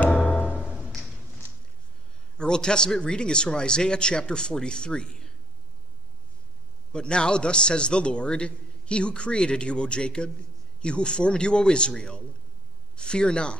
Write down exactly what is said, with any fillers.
Our Old Testament reading is from Isaiah chapter forty-three. But now, thus says the Lord, he who created you, O Jacob, he who formed you, O Israel, fear not,